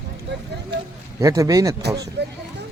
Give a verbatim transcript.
હેઠે બેયને જ ફાવશે.